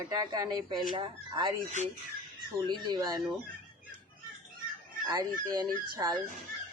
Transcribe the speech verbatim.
બટાકાને પહેલાં આ રીતે ફોલી દેવાનું, આ રીતે એની છાલ